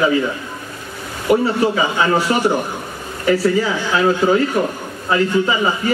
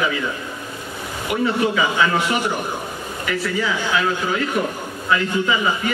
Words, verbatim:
la vida. Hoy nos toca a nosotros enseñar a nuestros hijos a disfrutar la fiesta.